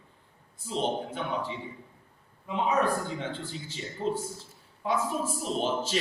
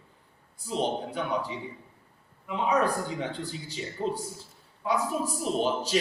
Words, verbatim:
自我膨胀到极点。那么二十世纪呢，就是一个解构的世纪，把这种自我解